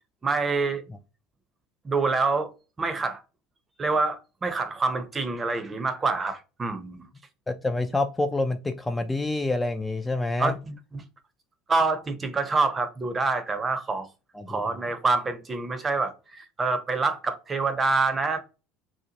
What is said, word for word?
ไม่ดูแล้วไม่ขัดเรียกว่าไม่ขัดความเป็นจริงอะไรอย่างนี้มากกว่าครับอืมก็จะไม่ชอบพวกโรแมนติกคอมเมดี้อะไรอย่างนี้ใช่ไหมก็จริงๆก็ชอบครับดูได้แต่ว่าขอขอในความเป็นจริงไม่ใช่แบบเออไปรักกับเทวดานะ